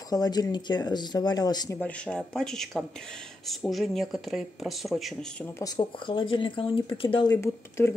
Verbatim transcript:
В холодильнике завалялась небольшая пачечка с уже некоторой просроченностью. Но поскольку холодильник оно не покидало и будет подвергаться